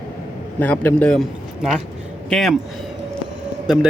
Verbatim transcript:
นะครับเดิมๆนะแก้มเดิม